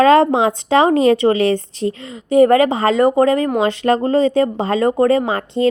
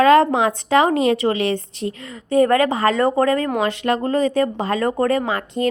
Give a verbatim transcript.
করা মাছটাও নিয়ে চলে এসেছি। তো এবারে ভালো করে আমি মশলাগুলো এতে ভালো করে মাখিয়ে